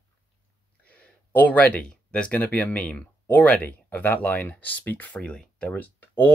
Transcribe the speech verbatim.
Already, there's going to be a meme, already, of that line, speak freely. There is